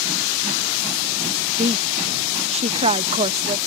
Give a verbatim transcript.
Thief, she cried coarsely.